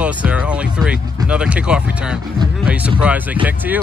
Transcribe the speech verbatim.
Close there, only three. Another kickoff return. Mm-hmm. Are you surprised they kicked to you?